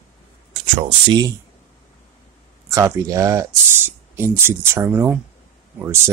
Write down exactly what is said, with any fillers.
Control C, copy that into the terminal, or